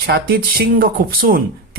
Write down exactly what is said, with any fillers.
छातीत शिंग खुपसून